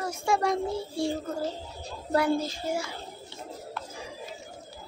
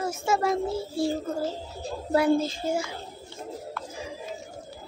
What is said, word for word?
Está bandi, digo, bandi,